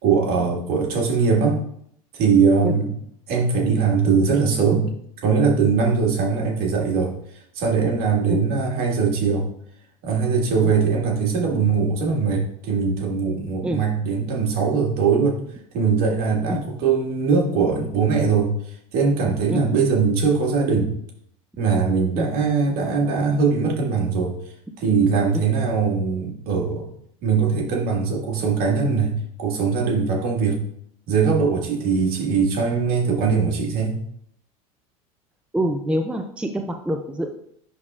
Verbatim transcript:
của ờ, của cho doanh nghiệp á, thì ờ, em phải đi làm từ rất là sớm, có nghĩa là từ năm giờ sáng là em phải dậy rồi, sau đấy em làm đến uh, hai giờ chiều. uh, hai giờ chiều về thì em cảm thấy rất là buồn ngủ, rất là mệt, thì mình thường ngủ một Ừ. mạch đến tầm sáu giờ tối luôn, thì mình dậy là đã có cơm nước của bố mẹ rồi. Thì em cảm thấy là Ừ. bây giờ mình chưa có gia đình mà mình đã đã đã hơi bị mất cân bằng rồi, thì làm thế nào ở mình có thể cân bằng giữa cuộc sống cá nhân này, cuộc sống gia đình và công việc. Dưới góc độ của chị thì chị cho em nghe thử quan điểm của chị xem. Ừ, nếu mà chị cân bằng được giữa